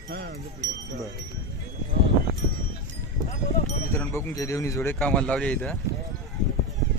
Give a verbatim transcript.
मित्रांनो बघून घ्या, देवणी जोडे कामाला लावले इथं.